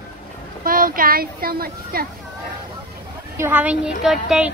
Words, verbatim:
Well guys, so much stuff. You having a good day